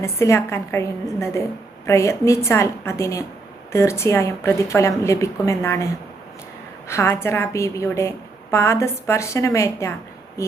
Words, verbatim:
മനസ്സിലാക്കാൻ കഴിയുന്നത് പ്രയത്നിച്ചാൽ അതിന് തീർച്ചയായും പ്രതിഫലം ലഭിക്കുമെന്നാണ്. ഹാജറ ബീവിയുടെ പാദസ്പർശനമേറ്റ ഈ